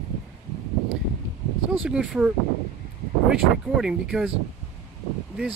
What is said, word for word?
It's also good for rich recording because this